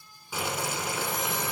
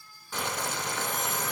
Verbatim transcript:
(no speech)